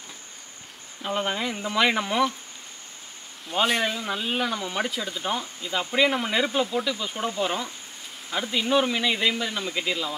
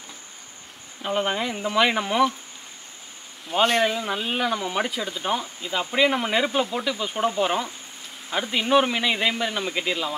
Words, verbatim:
அவ்வளோதாங்க. இந்த மாதிரி நம்ம வாழை இலையில நல்லா நம்ம மடித்து எடுத்துட்டோம். இதை அப்படியே நம்ம நெருப்பில் போட்டு இப்போ சுட போகிறோம். அடுத்து இன்னொரு மீனை இதே மாதிரி நம்ம கட்டிடலாம்.